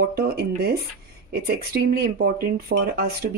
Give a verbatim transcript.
water in this. It's extremely important for us to be